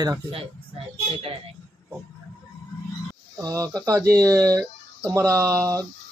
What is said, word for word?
કાકા જે તમારા